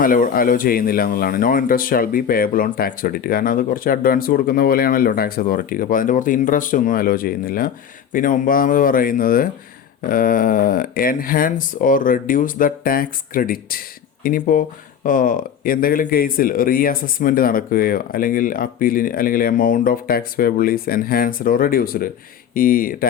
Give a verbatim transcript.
Hello hello ചെയ്യുന്നില്ല എന്നുള്ളതാണ്. No interest shall be payable on tax credit. കാരണം അത് കുറച്ച് അഡ്വാൻസ് കൊടുക്കുന്ന പോലെയാണല്ലോ ടാക്സ് അതോറിറ്റിക്ക്. അപ്പോൾ അതിൻ്റെ പുറത്ത് ഇൻട്രസ്റ്റ് ഒന്നും അലോ ചെയ്യുന്നില്ല. പിന്നെ ഒമ്പതാമത് പറയുന്നത് enhance or reduce the tax credit. ഇനിയിപ്പോൾ എന്തെങ്കിലും കേസിൽ റീ അസസ്മെൻറ്റ് നടക്കുകയോ അല്ലെങ്കിൽ അപ്പീലിന് അല്ലെങ്കിൽ amount of tax payable is enhanced or reduced, ഈ